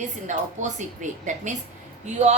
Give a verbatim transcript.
is in the opposite way. That means you are